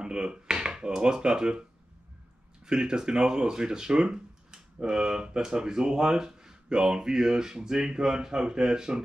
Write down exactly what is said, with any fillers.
andere äh, Holzplatte, finde ich das genauso, also finde ich das schön. Äh, besser wieso halt. Ja, und wie ihr schon sehen könnt, habe ich da jetzt schon